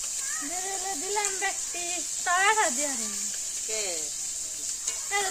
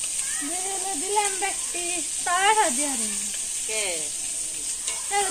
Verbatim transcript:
দিলাম ব্যক্তি তারা দিয়ে রে কে